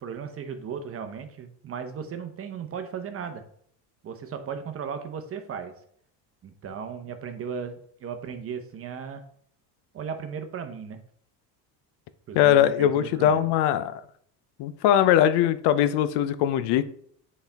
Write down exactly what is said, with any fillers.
o problema seja do outro realmente, mas você não tem, não pode fazer nada. Você só pode controlar o que você faz. Então, me aprendeu a, eu aprendi assim a olhar primeiro pra mim, né? Pros meus Cara, eu vou defeitos e te dar problemas. uma. Vou falar, na verdade, talvez você use como dica,